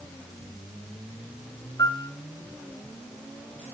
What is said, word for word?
(no speech)